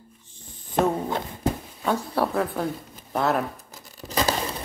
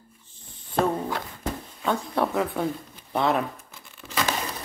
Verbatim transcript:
So I'll just open it from the bottom.